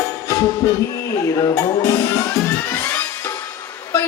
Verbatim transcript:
सुखी रहो।